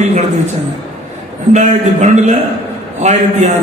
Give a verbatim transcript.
கடத்தி வச்சாங்க. ரெண்டாயிரத்தி பன்னெண்டுல ஆயிரத்தி ஆறு